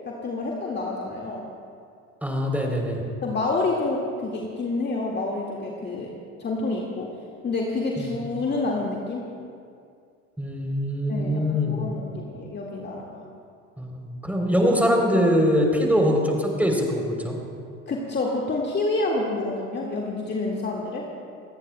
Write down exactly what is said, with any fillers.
같은 걸 했던 나라잖아요. 아, 네네네. 그 마오리족 그게 있긴 해요. 마오리족의 그 전통이 있고. 근데 그게 주는 않은 느낌? 음. 네, 약간 그런 느낌이에요. 여기 나라. 아, 그럼 영국 사람들 피도 좀 섞여 있을 거고, 그렇죠? 그쵸. 보통 키위라고 부르거든요. 여기 뉴질랜드 사람들을.